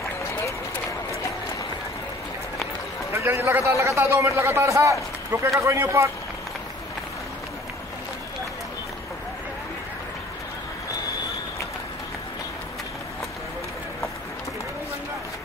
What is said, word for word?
लगातार लगातार दो मिनट लगातार है, रुकेगा कोई नहीं ऊपर।